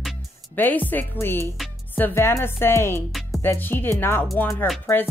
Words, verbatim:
Basically, Savannah saying that she did not want her president